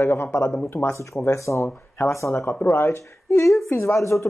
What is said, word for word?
pegava uma parada muito massa de conversão relacionada a copyright, e fiz vários outros